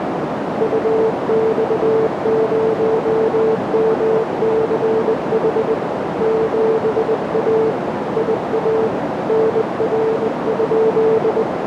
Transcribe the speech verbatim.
(no speech)